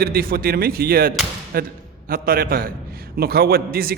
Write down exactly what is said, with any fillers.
دير دي فوتيرميك هي هاد هاد الطريقه هذه. دونك ها هو ديزيك